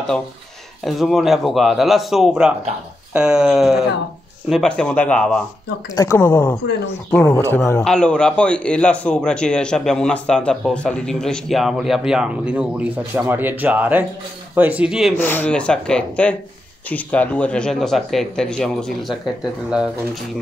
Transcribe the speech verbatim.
Zucchone avocata. Là sopra eh, noi partiamo da cava. Okay. E come va? Pure noi. Pure noi partiamo da cava. Allora, poi eh, là sopra abbiamo una stanza apposta, li rinfreschiamo, li apriamo di nuovo, li facciamo arieggiare. Poi si riempiono nelle sacchette, circa duecento trecento sacchette, diciamo così, le sacchette della concima.